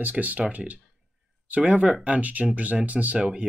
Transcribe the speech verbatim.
Let's get started. So we have our antigen presenting cell here.